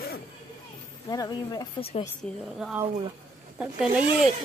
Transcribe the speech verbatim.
Saya nak pergi breakfast guys. Nak awal lah. Takkan lagi